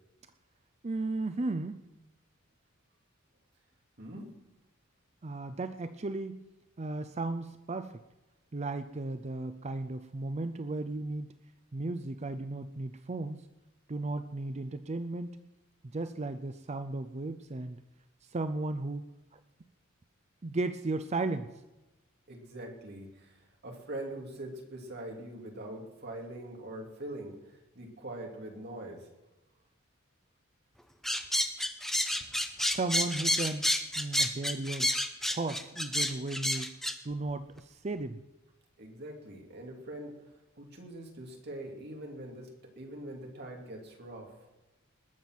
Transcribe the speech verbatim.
Hmm. Uh, that actually uh, sounds perfect. Like uh, the kind of moment where you need music. I do not need phones, do not need entertainment, just like the sound of waves and someone who gets your silence. Exactly. A friend who sits beside you without filing or filling the quiet with noise. Someone who can mm, hear your thoughts even when you do not say them. Exactly. And a friend who chooses to stay even when the st- even when the tide gets rough.